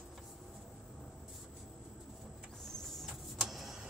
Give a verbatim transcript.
(no speech)